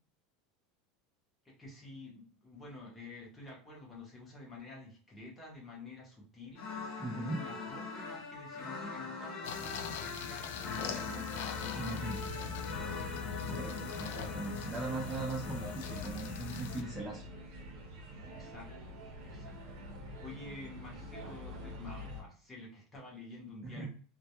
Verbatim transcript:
Es que sí, bueno, eh, estoy de acuerdo, cuando se usa de manera discreta, de manera sutil, con un acorde más que decir un director, Ujú. Nada más, nada más como eso, como un, un pixelazo. exacto, exacto. Oye, Marcelo, eh, Ma- Marcelo, que estaba leyendo un diario.